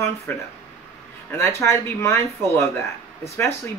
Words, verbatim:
for them. And I try to be mindful of that, especially